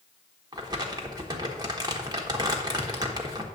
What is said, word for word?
(no speech)